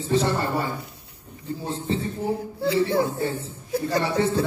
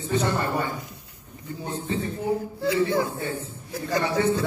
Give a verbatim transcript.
especially my wife, the most beautiful lady on earth. You can attest to that.